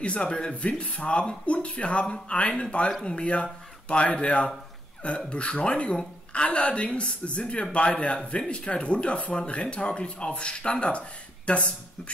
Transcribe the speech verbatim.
Isabel Windfarben und wir haben einen Balken mehr bei der äh, Beschleunigung. Allerdings sind wir bei der Wendigkeit runter von renntauglich auf Standard. Das